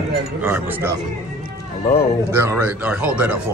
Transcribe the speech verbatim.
All right, Mustafa. Hello. All right, all right, hold that up for me.